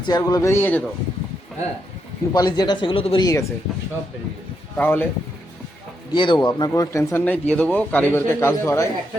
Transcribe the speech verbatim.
চেয়ারগুলো বেরিয়ে গেছে তো? হ্যাঁ, পালিশ যেটা সেগুলো তো বেরিয়ে গেছে, সব বেরিয়ে গেছে। তাহলে দিয়ে দেবো, আপনার কোনো টেনশন নেই, দিয়ে দেবো, কারিগরকে কাজ ধরাই।